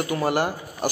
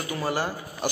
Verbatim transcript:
तुम्हाला